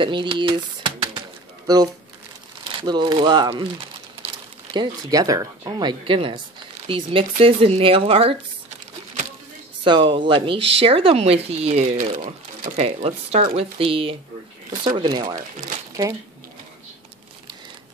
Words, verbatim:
Sent me these little, little, um, get it together. Oh my goodness. These mixes and nail arts. So let me share them with you. Okay, let's start with the, let's start with the nail art. Okay.